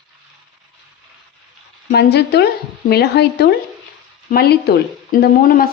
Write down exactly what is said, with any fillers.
மஞ்சள் தூள், மிளகாய் தூள், மல்லித்தூள் இந்த மூணு மசாலா